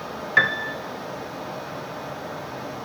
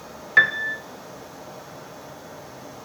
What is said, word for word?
(no speech)